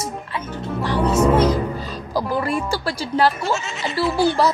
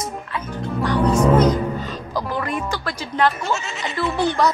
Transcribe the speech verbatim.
Ay, mawis mo eh. Paborito pa jud nako. Adobong bata.